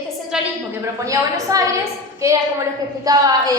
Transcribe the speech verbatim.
Eje centralismo que proponía Buenos Aires, que era como lo que explicaba eh,